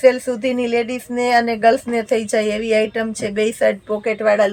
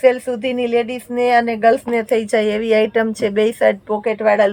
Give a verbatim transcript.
Excel સુધીની લેડીઝને અને ગર્લ્સને થઈ જાય એવી આઈટમ છે. બે સાઈડ પોકેટ વાળા